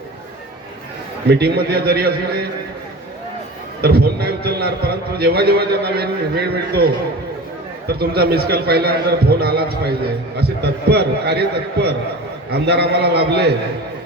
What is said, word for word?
Meeting मध्ये जरी असले तर फोन नाही उचलणार, परंतु जेव्हा जेव्हा त्यांना वेळ मिळतो तर तुमचा मिस कॉल पाहिल्यानंतर फोन आलाच पाहिजे. असे तत्पर कार्य तत्पर आमदार आम्हाला लाभले.